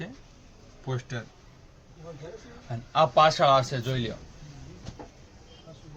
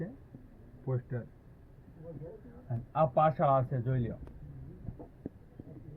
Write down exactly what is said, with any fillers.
Poster અને આ પાછળ આવશે, જોઈ લો.